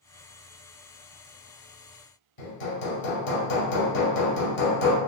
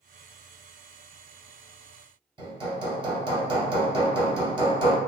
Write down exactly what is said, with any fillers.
(no speech)